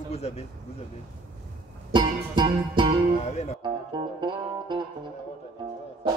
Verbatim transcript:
Booze a bit, booze a bit. Ah, bueno.